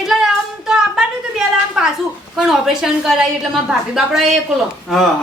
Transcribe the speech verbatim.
એટલે આમ તો આવવાનું તો બે લાખ પાછું પણ ઓપરેશન કરાય એટલે મારા ભાભી બાપડા એકલો હા